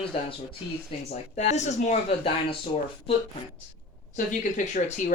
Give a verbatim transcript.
dinosaur teeth, things like that. This is more of a dinosaur footprint. So if you can picture a T-Rex